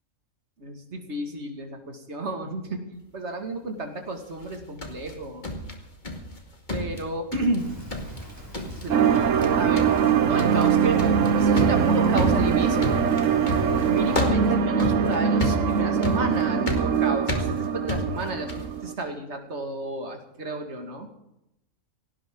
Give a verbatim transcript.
Es difícil esa cuestión. Pues ahora mismo con tanta costumbre es complejo. Pero, pues, a ver, no, el caos que eso era puro caos al inicio. Mínimamente, al menos por ahí las primeras semanas, puro caos. Después de la semana ya se estabiliza todo, así creo yo, ¿no?